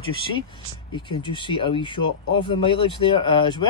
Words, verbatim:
just see, you can just see a wee shot of the mileage there as well.